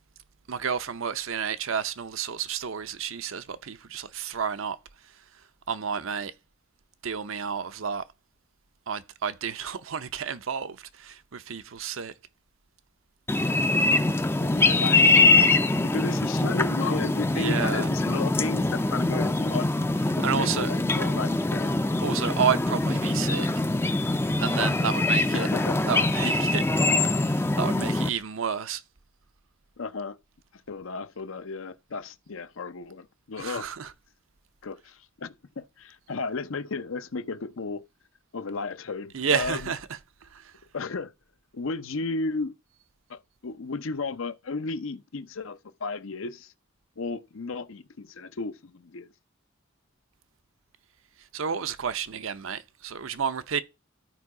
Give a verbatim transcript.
my girlfriend works for the N H S, and all the sorts of stories that she says about people just like throwing up, I'm like, mate, deal me out of that. I, I do not want to get involved with people sick. Yeah. And also, also I'd probably be sick, and then that would make it, that would make it, that would make it even worse. Uh huh. I feel that. I feel that. Yeah. That's yeah horrible. Gosh. All right. Let's make it. Let's make it a bit more of a lighter tone. Yeah. Um, would you? Would you rather only eat pizza for five years, or not eat pizza at all for five years? So what was the question again, mate? So would you mind repeat?